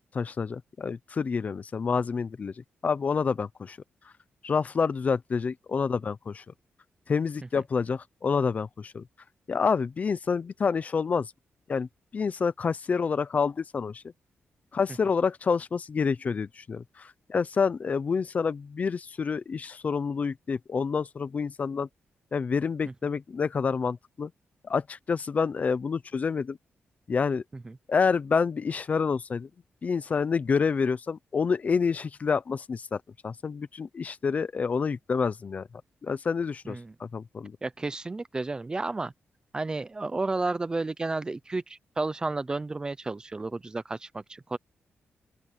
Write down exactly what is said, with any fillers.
taşınacak. Yani tır geliyor mesela, malzeme indirilecek. Abi ona da ben koşuyorum. Raflar düzeltilecek, ona da ben koşuyorum. Hı Temizlik hı. yapılacak, ona da ben koşuyorum. Ya abi bir insanın bir tane iş olmaz mı? Yani bir insana kasiyer olarak aldıysan o işi, Hı kasiyer hı. olarak çalışması gerekiyor diye düşünüyorum. Yani sen e, bu insana bir sürü iş sorumluluğu yükleyip ondan sonra bu insandan yani verim Hı beklemek ne kadar mantıklı? Açıkçası ben e, bunu çözemedim. Yani hı. Hı. eğer ben bir işveren olsaydım, bir insana ne görev veriyorsam onu en iyi şekilde yapmasını isterdim şahsen. Bütün işleri e, ona yüklemezdim yani. Yani sen ne düşünüyorsun Hı. kanka bu konuda? Ya kesinlikle canım. Ya ama hani oralarda böyle genelde iki üç çalışanla döndürmeye çalışıyorlar ucuza kaçmak için.